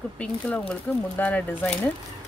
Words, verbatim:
பிங்க்ல உங்களுக்கு முந்தான டிசைன்